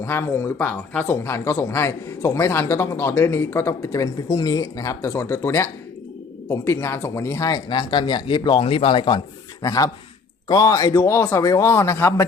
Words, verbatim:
ห้าโมงหรือเปล่าถ้าส่งทันก็ส่งให้ส่งไม่ทันก็ต้องออเดอร์นี้ก็ต้องจะเป็นพรุ่งนี้นะครับแต่ส่วนตัวตัวเนี้ยผมปิดงานส่งวันนี้ให้นะก็เนี่ยรีบลองรีบอะไรก่อนนะครับก็ไอ้ Dual Survival นะครับ